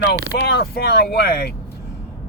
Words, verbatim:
know, far, far away,